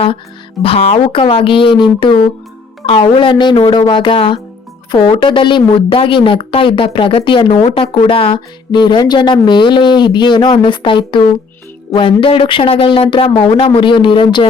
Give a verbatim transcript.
ಭಾವುಕವಾಗಿಯೇ ನಿಂತು ಅವಳನ್ನೇ ನೋಡುವಾಗ ಫೋಟೋದಲ್ಲಿ ಮುದ್ದಾಗಿ ನಗ್ತಾ ಇದ್ದ ಪ್ರಗತಿಯ ನೋಟ ಕೂಡ ನಿರಂಜನ ಮೇಲೆಯೇ ಇದೆಯೇನೋ ಅನ್ನಿಸ್ತಾ ಇತ್ತು. ಒಂದೆರಡು ಕ್ಷಣಗಳ ನಂತರ ಮೌನ ಮುರಿಯೋ ನಿರಂಜನ್